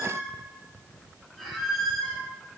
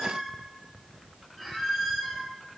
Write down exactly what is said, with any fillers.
(no speech)